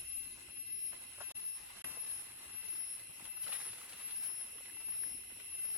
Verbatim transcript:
(no speech)